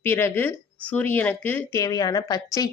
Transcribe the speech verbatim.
பிறகு சூரியனுக்கு தேவையான பச்சை